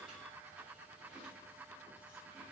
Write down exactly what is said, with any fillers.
(no speech)